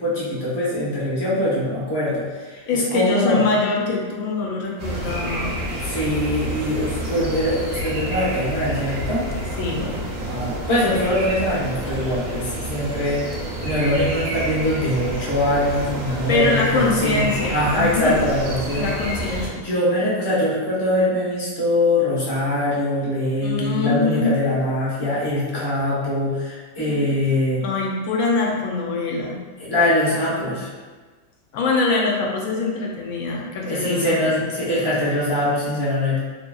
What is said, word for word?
Pues chiquito, pues en televisión, pero yo no me acuerdo. Es que yo soy ¿Cómo? mayor que tú, no lo recordaba. Sí, y usted es de, usted es de noventa y nueve, ¿cierto? Sí. Ah, pues yo tengo diez años, pero igual, pues siempre no es lo mismo estar viendo dieciocho años, Pero la nueve, cinco. conciencia, Ajá, exacto, la la canción. conciencia. Yo me, o sea, yo recuerdo haberme visto Rosario, Lady, las muñecas de Mm, la mafia, El Capo, eh, Ay, pura narconovela. la de los sapos. Ah, bueno, la de los capos es entretenida, cartel de Sí, los se nos, sapos. sí, el cartel de los sapos, sinceramente.